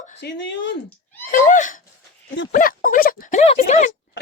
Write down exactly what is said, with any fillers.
Sino yun? Hala! Wala! Oh, wala siya! Hala! Kiss ka!